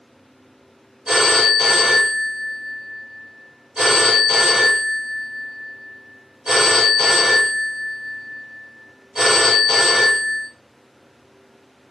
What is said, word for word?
(no speech)